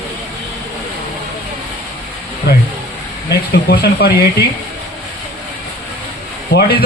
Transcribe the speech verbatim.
Right. Next question for eighty. What is the